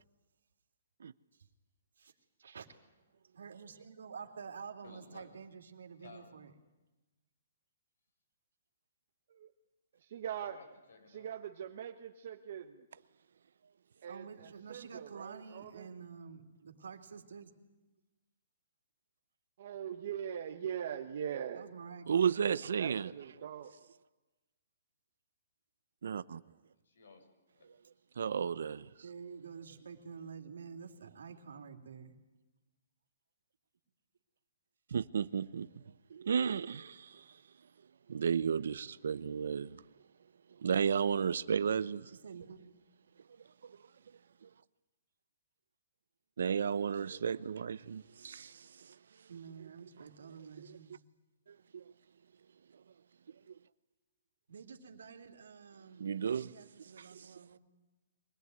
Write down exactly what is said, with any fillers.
Her, her single off the album was Type Dangerous. She made a video for it. She got, she got the Jamaican chicken. And, oh, wait, and no, she got Kalani right? and um, the Clark sisters. Oh yeah, yeah, yeah. That was Who was that singing? No. How old that is? There you go, Disrespecting the Legend. Man, that's an icon right there. There you go, Disrespecting the Legend. Now y'all want to respect legends? Now y'all want to respect the wifey? Yeah, I respect all the legends. They just indicted. Um, you do?